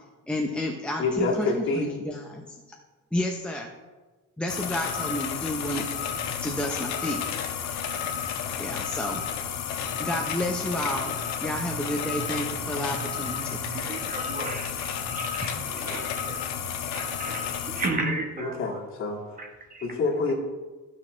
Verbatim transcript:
And, and I You can pray for you guys. Yes, sir. That's what God told me to do when to dust my feet. Yeah, so God bless you all. Y'all have a good day. Thank you for the opportunity. Okay, so we can't wait.